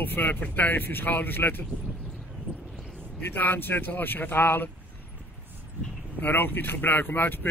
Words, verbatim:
Of uh, partij op je schouders letten. Niet aanzetten als je gaat halen. Maar ook niet gebruiken om uit te pikken.